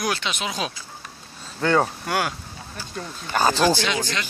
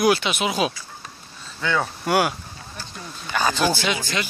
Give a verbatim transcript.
Тэгвэл та сурах уу? Би юу? Аа. Цэл